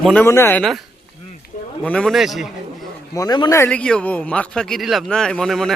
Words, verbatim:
মনে মনে আহে না মনে মনে আছি মনে মনে আহিলে কি হব মাক ফাঁকি দি লাভ নাই মনে মনে